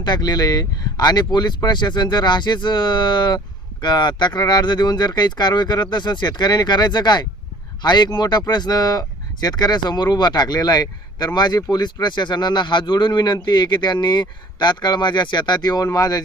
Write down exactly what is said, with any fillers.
टाकलेलं आहे आणि पोलीस प्रशासन जर असेच तक्रार अर्ज देऊन जर काहीच कारवाई करत नसेल, शेतकऱ्यांनी करायचं काय हा एक मोठा प्रश्न शेतकऱ्यासमोर उभा ठाकलेला आहे। तर माझी पोलीस प्रशासनाला हात जोडून विनंती आहे की त्यांनी तात्काळ माझ्या शेतात येऊन माझ्या